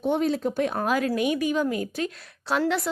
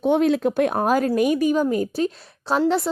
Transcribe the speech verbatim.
கோவிலுக்கு போய் ஆறு நெய் தீபம் ஏற்றி கந்த